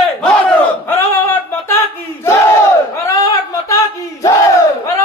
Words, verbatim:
भारत माता की जय।